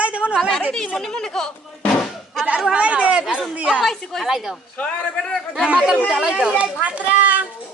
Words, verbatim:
দেবো হালাই দে মনে মনে কো দারু হালাই দে পিছন দিয়া হালাই দাও আরে বেটা মাথার মুড়ি হালাই দাও ভাতরা